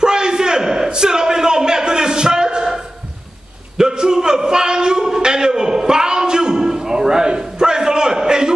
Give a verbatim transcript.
Praise him. Sit up in no Methodist church. The truth will find you and it will bound you. All right. Praise the Lord. And you